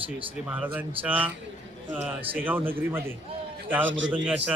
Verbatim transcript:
श्री श्री महाराजांच्या शेगाव नगरीमध्ये टाळ मृदंगाच्या